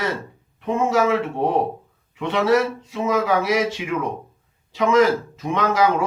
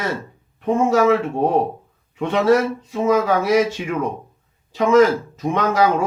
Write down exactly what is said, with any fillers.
토문강을 두고 조선은 숭화강의 지류로, 청은 두만강으로